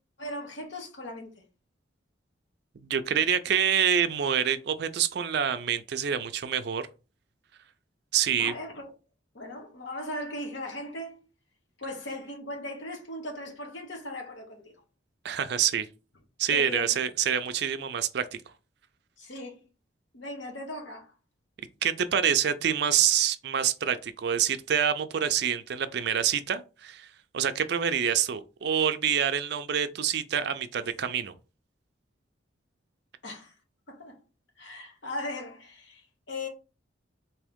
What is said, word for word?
Mover objetos con la mente. Yo creería que mover objetos con la mente sería mucho mejor. Sí, Vale, pues, bueno, vamos a ver qué dice la gente. Pues el cincuenta y tres punto tres por ciento está de acuerdo contigo. sí. Sí, Qué debería bien. ser- sería muchísimo más práctico. Sí. Venga, te toca. ¿Y ¿Qué te parece a ti más, más práctico? ¿Decir te amo por accidente en la primera cita? O sea, ¿qué preferirías tú? ¿O olvidar el nombre de tu cita a mitad de camino? A ver, eh,